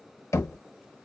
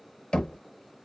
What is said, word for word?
(no speech)